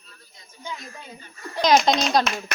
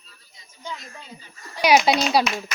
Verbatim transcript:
ഏട്ടനെയും കണ്ടുകൊടുക്കും.